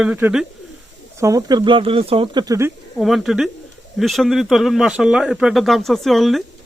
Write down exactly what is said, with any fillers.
Teddy চমৎকার blood লাইনের চমৎকার টেডি ওমান টেডি নিঃসন্দেহে তরবেন মাশাআল্লাহ। এই প্যাডটার দাম চাচ্ছি অনলি